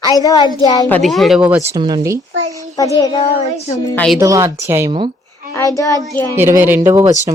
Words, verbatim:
ఐదవ అధ్యాయం పదిహేడవ వచనం నుండి పదిహేడవ వచనం ఐదవ అధ్యాయము ఐదవ అధ్యాయం ఇరవై రెండవ వచనం